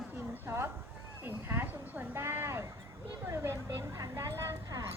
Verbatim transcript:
ชิมช็อปสินค้าชุมชนได้ที่บริเวณเต็นท์ทางด้านล่างค่ะ